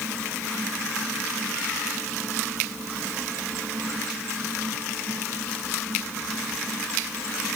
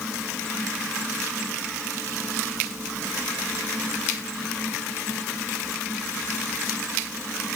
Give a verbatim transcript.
(no speech)